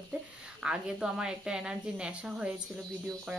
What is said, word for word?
করতে। আগে তো আমার একটা এনার্জি নেশা হয়েছিল ভিডিও করা